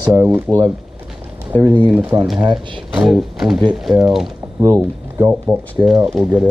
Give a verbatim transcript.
So we'll have everything in the front hatch. We'll, we'll get our little gulp box go out. We'll get our